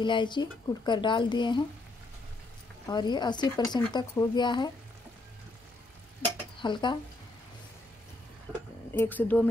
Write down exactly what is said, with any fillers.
इलायची कूटकर डाल दिए हैं और ये अस्सी परसेंट तक हो गया है। हल्का एक से दो